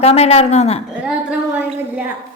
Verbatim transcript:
കമലാർന്നോന്ന് രാത്രി പോയതില്ല.